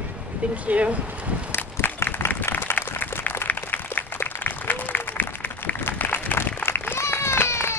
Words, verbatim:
Thank you.